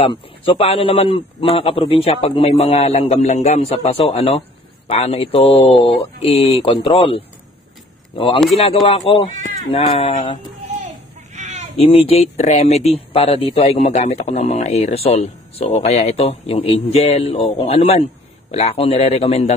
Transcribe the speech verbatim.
So paano naman mga kaprobinsya pag may mga langgam-langgam sa paso, ano? Paano ito i-control? So, ang ginagawa ko na immediate remedy para dito ay gumagamit ako ng mga aerosol. So kaya ito, yung Angel o kung ano man, wala akong nire-recommend